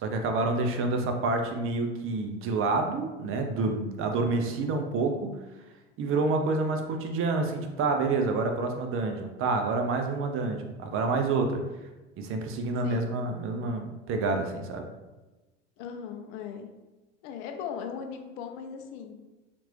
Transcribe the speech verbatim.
Só que acabaram deixando essa parte meio que de lado, né? Do, adormecida um pouco e virou uma coisa mais cotidiana, assim, tipo, tá, beleza, agora é a próxima dungeon, tá, agora mais uma dungeon, agora mais outra. E sempre seguindo a Sim. mesma, mesma pegada, assim, sabe? Aham, é. É, é bom, é um anime bom, mas assim.